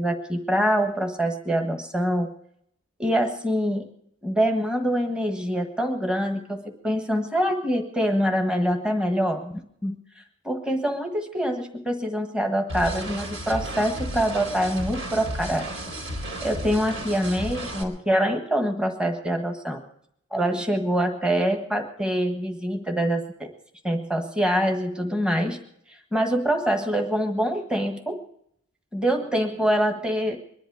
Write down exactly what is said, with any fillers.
aqui para o processo de adoção e, assim, demanda uma energia tão grande que eu fico pensando, será que ter não era melhor, até melhor? Porque são muitas crianças que precisam ser adotadas, mas o processo para adotar é muito burocrático. Eu tenho uma tia mesmo que ela entrou no processo de adoção. Ela chegou até para ter visita das assistentes sociais e tudo mais, mas o processo levou um bom tempo. Deu tempo ela ter